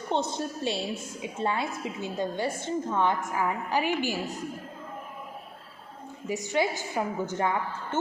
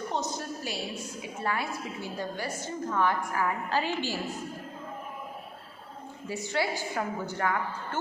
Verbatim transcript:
Coastal plains, it lies between the Western Ghats and Arabian Sea. They stretch from Gujarat to